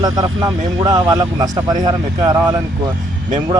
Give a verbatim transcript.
తరఫున మేము కూడా వాళ్ళకు నష్టపరిహారం ఎక్కువ రావాలని మేము కూడా